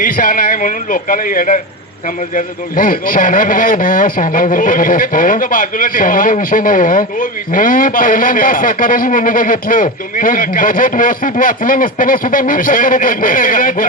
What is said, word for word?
ही शान आहे म्हणून लोकांना येडा समजण्याचा तो बाजूला विषय नाही. मी पहिल्यांदा सरकारची भूमिका घेतली. बजेट व्यवस्थित वाचलं नसताना सुद्धा मी